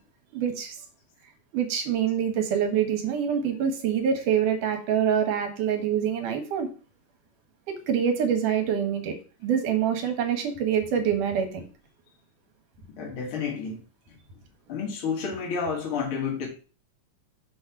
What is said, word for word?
which which mainly the celebrities, you know, even people see their favorite actor or athlete using an iPhone. It creates a desire to imitate. This emotional connection creates a demand, I think. Yeah, definitely. I mean, social media also contribute